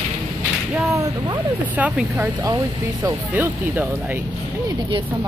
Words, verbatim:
Y'all, why does the shopping carts always be so filthy though? Like, I need to get some